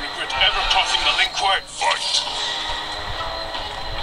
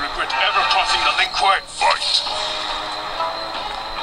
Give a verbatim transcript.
Regret ever crossing the Lin Kuei. Fight!